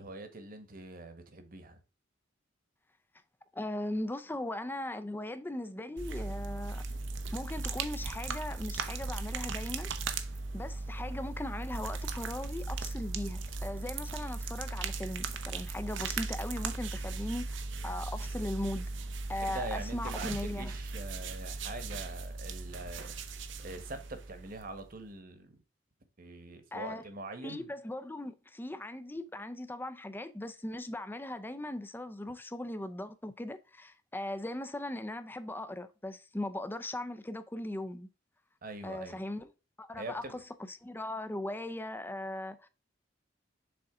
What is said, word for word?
الهوايات اللي انت بتحبيها؟ أم، بص، هو انا الهوايات بالنسبه لي أه، ممكن تكون مش حاجه مش حاجه بعملها دايما. بس حاجه ممكن اعملها وقت فراغي افصل بيها، أه، زي مثلا اتفرج على فيلم، مثلا حاجه بسيطه قوي ممكن تخليني أه، افصل المود. أه، ايه ده؟ يعني انت اسمع ما اغنيه. عندكش آه، حاجة ال- آه، ثابتة بتعمليها على طول في في وقت أه، في، معين؟ بس برضو في عندي عندي طبعا حاجات، بس مش بعملها دايما بسبب ظروف شغلي والضغط وكده. أه، زي مثلا ان انا بحب اقرا، بس ما بقدرش اعمل كده كل يوم. ايوه، آه، ايوه. فاهمني. اقرا هي بقى بتبقى قصه قصيره، روايه. آه،